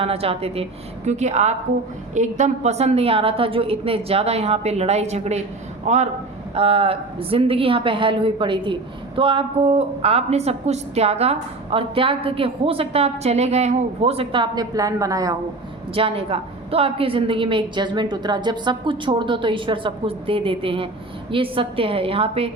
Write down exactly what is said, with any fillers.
आना चाहते थे, क्योंकि आपको एकदम पसंद नहीं आ रहा था जो इतने ज़्यादा यहाँ पे लड़ाई झगड़े और ज़िंदगी यहाँ पे हल हुई पड़ी थी। तो आपको आपने सब कुछ त्यागा और त्याग करके हो सकता है आप चले गए हो, हो सकता है आपने प्लान बनाया हो जाने का, तो आपकी ज़िंदगी में एक जजमेंट उतरा। जब सब कुछ छोड़ दो तो ईश्वर सब कुछ दे देते हैं, ये सत्य है। यहाँ पे